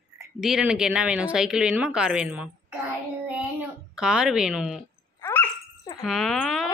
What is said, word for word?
தீரனுக்கு என்ன வேணும்? சைக்கிள் வேணுமா கார் வேணுமா? கார் வேணும். கார் வேணும். ஆ